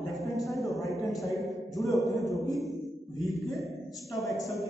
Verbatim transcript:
left hand side और right hand side जुड़े होते हैं, जो कि व्हील के स्टब एक्सल के